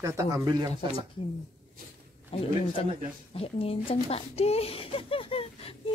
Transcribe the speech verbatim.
Ya tak oh, ambil yang sana. Ayo ngincang. Ayo ngincang Pak De.